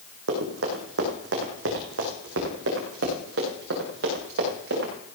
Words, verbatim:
(no speech)